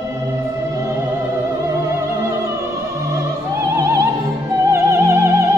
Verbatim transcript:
(no speech)